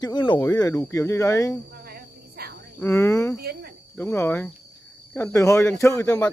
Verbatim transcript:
chữ nổi rồi đủ kiểu như đấy. Ừ, đúng rồi. Từ hồi đằng sự mà